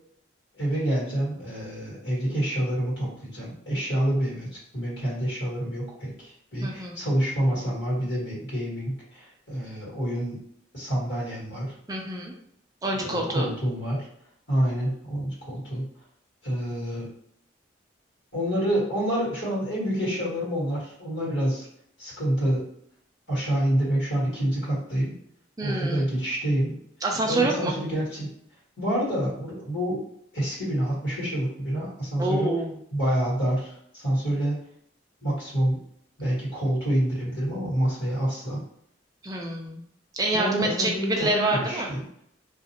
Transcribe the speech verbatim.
Eve geleceğim. Ee, evdeki eşyalarımı toplayacağım. Eşyalı bir eve çıktım. Benim kendi eşyalarım yok pek. Hı Bir hı. çalışma masam var. Bir de bir gaming e, oyun sandalyem var. Hı hı. Oyuncu E, koltuğu. koltuğum var. Aynen. Oyuncu koltuğu. Ee, onları, onlar şu an en büyük eşyalarım onlar. Onlar biraz sıkıntı. Aşağı indirmek, şu an ikinci kattayım. Ortada Hmm. geçişteyim. Asansör Onun yok mu? asansörü gerçi var da bu, bu eski bina, altmış beş yıllık bir bina. Asansörü Oo. bayağı dar. Asansörle maksimum belki koltuğu indirebilirim ama masaya asla. Hmm. E yardım Öyle edecek asansörü birileri çok var değil mi? kullanışlı.